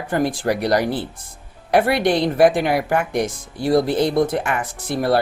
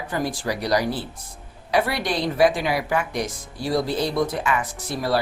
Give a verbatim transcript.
from its regular needs. Every day in veterinary practice, you will be able to ask similar